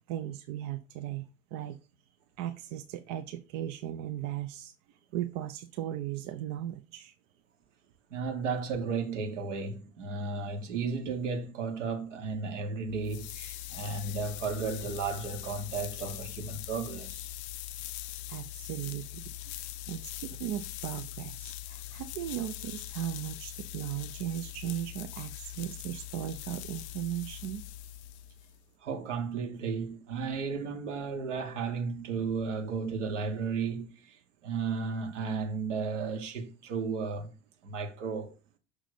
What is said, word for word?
things we have today, like access to education and vast repositories of knowledge. Uh, that's a great takeaway. Uh, it's easy to get caught up in everyday and uh, forget the larger context of a human progress. Absolutely. And speaking of progress, have you noticed how much technology has changed our access to historical information? How completely. I remember uh, having to uh, go to the library uh, and uh, ship through uh, micro